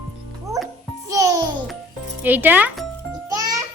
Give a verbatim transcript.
এইটা